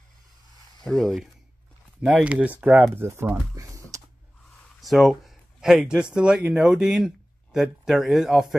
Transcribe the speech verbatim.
I really, now you can just grab the front. So, hey, just to let you know, Dean, that there is, I'll fix